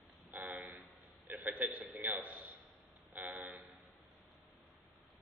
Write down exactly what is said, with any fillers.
Um, and if I type something else, um,